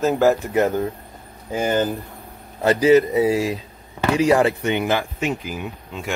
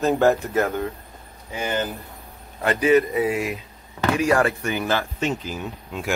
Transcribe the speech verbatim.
thing back together, and I did a idiotic thing, not thinking, okay?